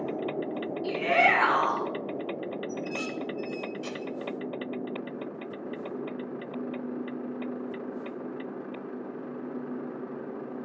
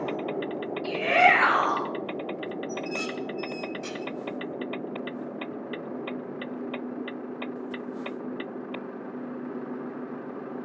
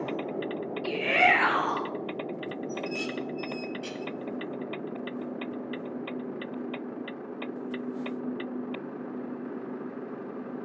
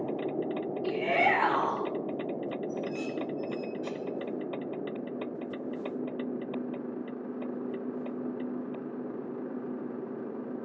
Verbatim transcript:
Yeah!